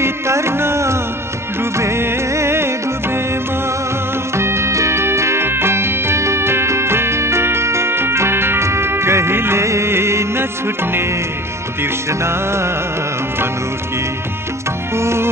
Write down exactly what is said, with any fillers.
तरना डुबे डुबेमा कहिले न छुट्ने तृष्णा मनुकी